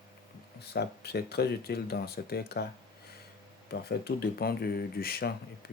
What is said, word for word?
Ça, c'est très utile dans certains cas. Parfait, tout dépend du, du champ et puis